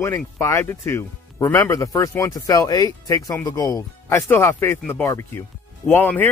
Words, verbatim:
winning five to two. Remember, the first one to sell eight takes home the gold. I still have faith in the barbecue. While I'm here,